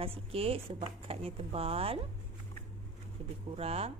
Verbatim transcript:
sikit sebab kadnya tebal, lebih kurang.